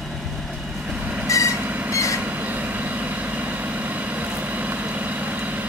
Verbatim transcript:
(no speech)